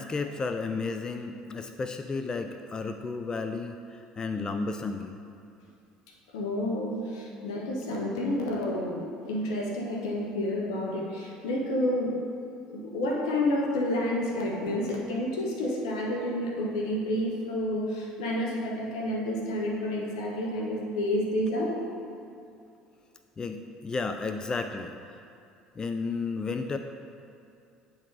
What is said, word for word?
Landscapes are amazing, especially like Araku Valley and Lambasangi. Oh, that is something uh, interesting I can hear about it. Like, uh, what kind of the landscape is it? Can you just describe it in a very brief uh, manner so that I can understand it? What exactly kind of place these are? Ye- Yeah, exactly. In winter,